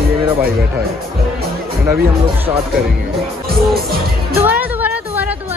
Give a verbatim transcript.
ये मेरा भाई बैठा है एंड अभी हम लोग स्टार्ट करेंगे। दोबारा दोबारा दोबारा दोबारा